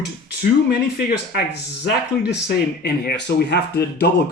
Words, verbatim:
two minifigures exactly the same in here. So we have the double